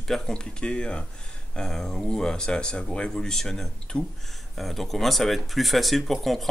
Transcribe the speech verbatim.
hyper compliqué euh, euh, où euh, ça, ça vous révolutionne tout. Euh, donc au moins ça va être plus facile pour comprendre.